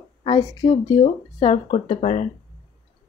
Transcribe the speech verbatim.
Ice cube দিয়েও serve করতে পারেন।